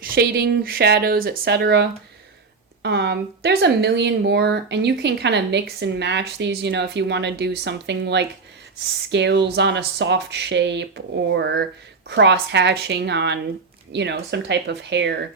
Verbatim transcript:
shading, shadows, et cetera. Um, there's a million more, and you can kind of mix and match these, you know, if you want to do something like scales on a soft shape or cross hatching on, you know, some type of hair.